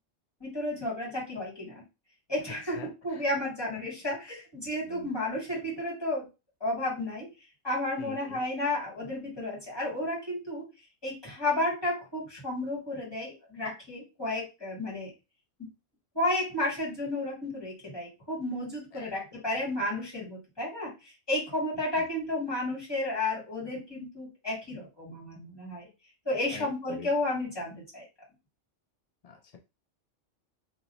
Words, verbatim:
ভিতরেও ঝগড়াঝাটি হয় কিনা। এটা আচ্ছা। খুবই আমার জানার ইচ্ছা। যেহেতু মানুষের ভিতরে তো অভাব নাই। আমার হুম, মনে হুম। হয় না ওদের ভিতরে আছে। আর ওরা কিন্তু এই খাবারটা খুব সংগ্রহ করে দেয়, রাখে কয়েক আ মানে কয়েক মাসের জন্য ওরা কিন্তু রেখে দেয়। খুব মজুত করে রাখতে একদম। পারে মানুষের মতো, তাই না? এই ক্ষমতাটা হুম, কিন্তু মানুষের আর ওদের কিন্তু একই রকম আমার মনে হয়। তো এই একদমই। সম্পর্কেও আমি জানতে চাইতাম। আচ্ছা।